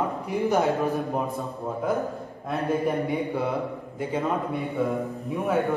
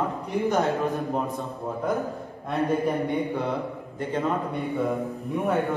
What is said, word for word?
cleave the hydrogen bonds of water, and they can make uh, they cannot make uh, new hydrogen